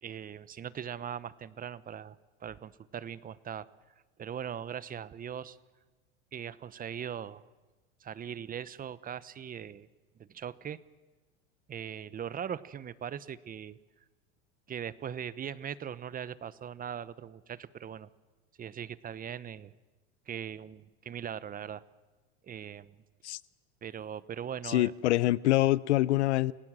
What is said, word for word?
eh, si no te llamaba más temprano para, para consultar bien cómo estaba. Pero bueno, gracias a Dios eh, has conseguido salir ileso casi eh, del choque. Eh, lo raro es que me parece que, que después de diez metros no le haya pasado nada al otro muchacho, pero bueno, si decís que está bien, eh, qué, un- qué milagro, la verdad. Eh, pero, pero bueno, Sí, eh, por ejemplo, ¿tú alguna vez